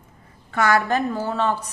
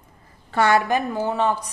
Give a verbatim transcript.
carbon monoxide